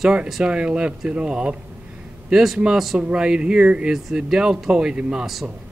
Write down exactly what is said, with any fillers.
Sorry, sorry I left it off. This muscle right here is the deltoid muscle.